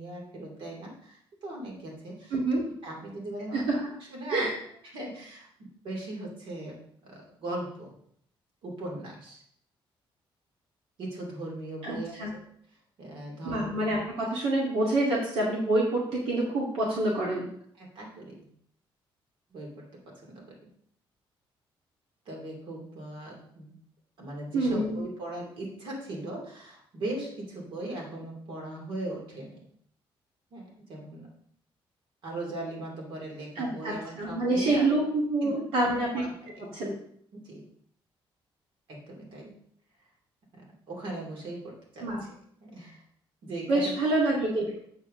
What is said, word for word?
আর ফেরত দেয় না। তো অনেক গেছে। হু, হু। আমি যদি বলি আসলে বেশি হচ্ছে আ গল্প, উপন্যাস। কিছু ধর্মীয় বই আচ্ছা। আছে। অ্যা বাহ! ধর্ম মানে আপনার কথা শুনে বোঝাই যাচ্ছে যে আপনি বই পড়তে কিন্তু খুব পছন্দ করেন। হ্যাঁ, তা করি। বই পড়তে পছন্দ করি। তবে খুব আ মানে হুম। যেসব বই পড়ার ইচ্ছা ছিল, বেশ কিছু বই এখনো পড়া হয়ে ওঠেনি। হ্যাঁ? যেমন আরজ আলী মাতব্বরের লেখা আচ্ছা, বই আমার আচ্ছা। মানে শখের আ সেগুলোও কিন্তু কিন্তু তার মানে আপনি পড়া পড়তে হয়নি। চাচ্ছেন। জি, একদমই তাই। আ ওখানে বসেই পড়তে বাহ! চাচ্ছি। বেশ যেখানে ভালো লাগলো কিন্তু।